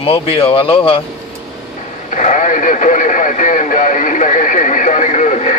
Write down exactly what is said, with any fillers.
Mobile, aloha. All right, just twenty-five ten, uh, like I said, you sounding good.